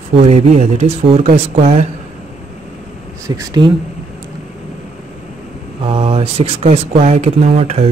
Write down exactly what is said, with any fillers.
Four A B as it is, four का square sixteen, और six का square कितना हुआ थर्टी।